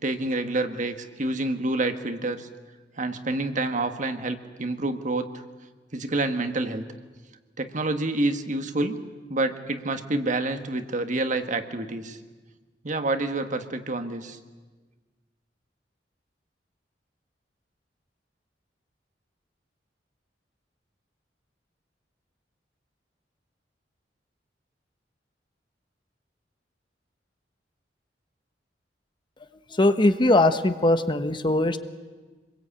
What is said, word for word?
Taking regular breaks, using blue light filters, and spending time offline help improve both physical and mental health. Technology is useful, but it must be balanced with uh, real life activities. Yeah, what is your perspective on this? So if you ask me personally, so it's